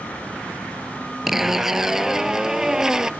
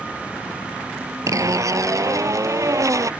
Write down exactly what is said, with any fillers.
(no speech)